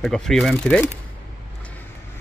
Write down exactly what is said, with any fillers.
I got three of them today.